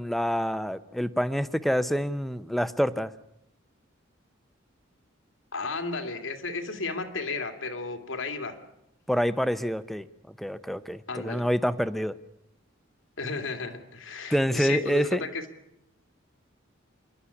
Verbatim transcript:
La, el pan este que hacen las tortas. Ándale, ese, ese se llama telera, pero por ahí va. Por ahí parecido, ok, ok, ok, ok. Entonces no Ándale. voy tan perdido. Sí, Entonces, pues haz de cuenta ese, que es...